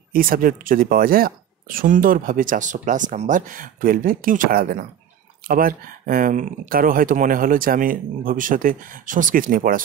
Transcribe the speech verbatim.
এই সাবজেক্ট যদি পাওয়া যায় সুন্দরভাবে চারশো প্লাস নাম্বার টুয়েলভে কেউ ছাড়াবে না। আবার কারো হয়তো মনে হলো যে আমি ভবিষ্যতে সংস্কৃত নিয়ে পড়াশোনা